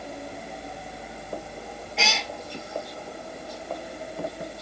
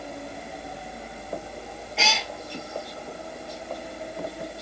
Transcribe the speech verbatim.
(no speech)